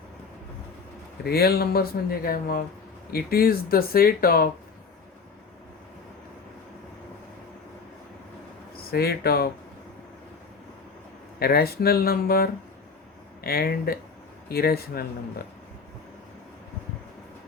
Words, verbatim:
Real numbers म्हणजे काय मग? It is the set of set of rational number and irrational number.